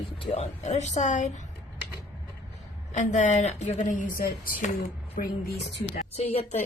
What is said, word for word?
You can do it on the other side. And then you're going to use it to bring these two down. So you get the